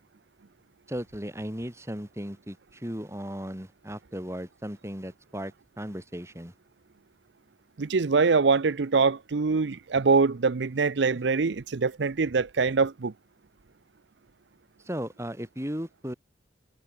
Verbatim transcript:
Totally. I need something to chew on afterwards, something that sparks conversation. Which is why I wanted to talk to about the Midnight Library. It's definitely that kind of book. So, uh, if you could